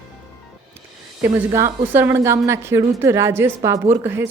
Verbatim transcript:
તેમજ ગામ ઉસરવણ ગામના ખેડૂત રાજેશ ભાભોર કહે